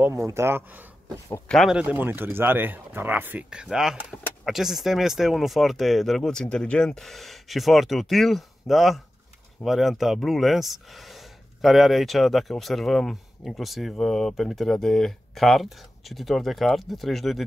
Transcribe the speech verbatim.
Vom monta o cameră de monitorizare trafic, da? Acest sistem este unul foarte drăguț, inteligent și foarte util, da? Varianta Blue Lens, care are aici, dacă observăm, inclusiv uh, permiterea de card, cititor de card de treizeci și doi de